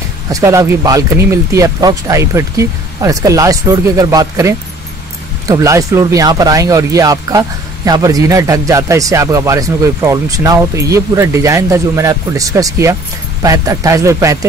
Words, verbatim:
उसके बाद आपकी बालकनी मिलती है अप्रॉक्स ढाई फीट की। और इसका लास्ट फ्लोर की अगर बात करें तो लास्ट फ्लोर भी यहाँ पर आएंगे और ये आपका यहाँ पर जीना ढक जाता है, इससे आपका बारिश में कोई प्रॉब्लम्स ना हो। तो ये पूरा डिजाइन था जो मैंने आपको डिस्कस किया अट्ठाईस बाई पैंतीस